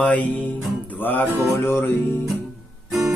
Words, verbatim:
Два кольори